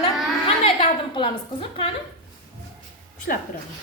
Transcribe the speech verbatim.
Qanday taqdim qilamiz qizim? Qani? Ushlab turaman.